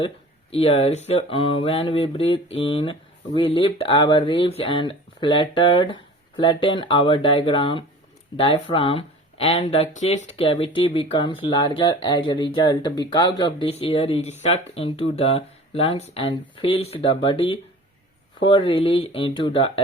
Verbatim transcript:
ears. Uh, when we breathe in, we lift our ribs and flattered, flatten our diaphragm, diaphragm, and the chest cavity becomes larger as a result. Because of this, air is sucked into the lungs and fills the body for release into the